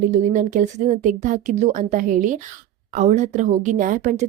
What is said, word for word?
ನನ್ನ ಕೆಲಸದಿಂದ ತೆಗೆದು ಹಾಕಿದ್ಲು ಅಂತ ಹೇಳಿ ಅವಳ ಹತ್ರ ಹೋಗಿ ನ್ಯಾಯ ಪಂಚಾಯತ್